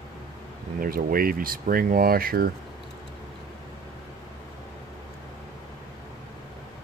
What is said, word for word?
And there's a wavy spring washer.